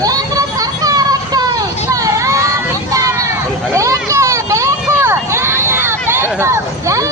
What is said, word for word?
ಸರ್ಕಾರಕ್ಕೆ